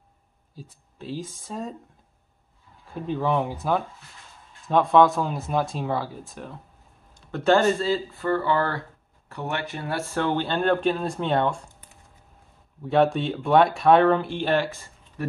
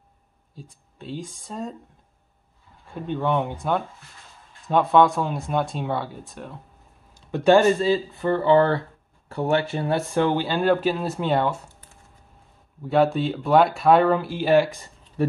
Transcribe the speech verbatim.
It's base set? Could be wrong. It's not it's not Fossil and it's not Team Rocket, so. But that is it for our collection. That's so we ended up getting this Meowth. We got the Black Kyurem E X, the